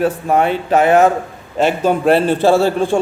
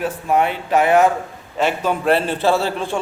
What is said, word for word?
night tyre একদম brand new, চার হাজার কিলো